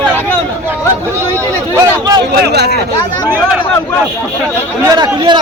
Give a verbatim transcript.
Kuliara Kuliara